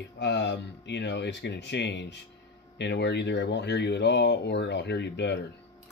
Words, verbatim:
um, you know, it's going to change, and where either I won't hear you at all or I'll hear you better.